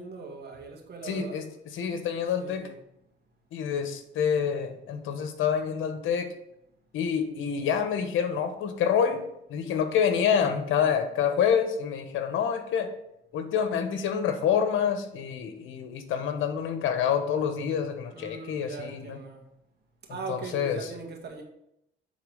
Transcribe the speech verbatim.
yendo ahí a la escuela, Sí, ¿verdad? es- sí, está yendo al Sí. TEC. Y de este, entonces estaba yendo al TEC y, y ya me dijeron, no, pues qué rollo. Le dije, no, que venían cada, cada jueves y me dijeron, no, es que últimamente hicieron reformas y, y, y están mandando un encargado todos los días a que nos cheque y Mm, ya así, ¿no? entiendo. Ah, ok, entonces ya tienen Entonces, que estar